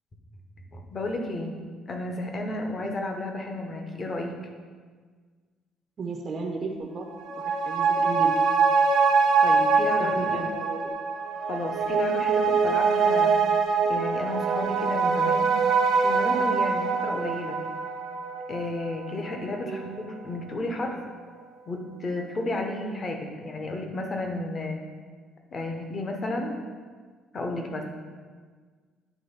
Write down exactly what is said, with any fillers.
بقولك ايه، انا زهقانه وعايزه العب لعبه حلوه معاكي، ايه رايك؟ يا سلام، يا ريت والله. الواحد كان زهقان جدا. طيب في لعبه فكرتيني بلعبة حلوة كده. خلاص في لعبه حلوه كنت بلعبها، يعني انا وصحابي كده من زمان، مش من زمان قوي يعني فتره قليله. إيه كده ح- لعبه الحروف، انك تقولي حرف وتطلبي عليه حاجه، يعني اقول لك مثلا آه، هاتي لي مثلا. هقول لك مثلا